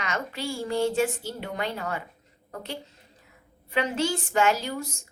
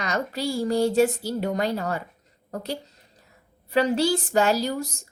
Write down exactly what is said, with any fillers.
have three images in domain R. Okay. From these values,